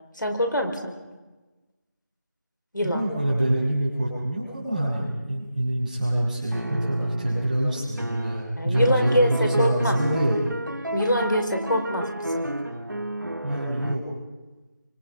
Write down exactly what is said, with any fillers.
Sen korkar mısın? Yok, Yılandan. öyle belirgin bir korkum yok ama hani y- yine insani bir seviyede tabii ki tedbir alırsın öyle Yani yılan canciğer gelse korkusu korkmaz havasında değil. Yılan gelse korkmaz mısın? Yani yok.